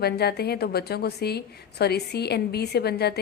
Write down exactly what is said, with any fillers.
बन जाते हैं तो बच्चों को सी सॉरी सी एंड बी से बन जाते हैं।